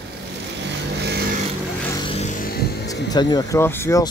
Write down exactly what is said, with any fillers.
Let's continue across, viewers.